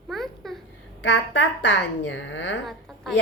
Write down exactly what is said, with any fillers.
Mana? Kata tanya. Kata tanya.